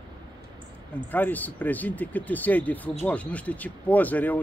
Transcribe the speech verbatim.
în care se prezinte cât îți iei de frumos, nu știu ce poză reușești.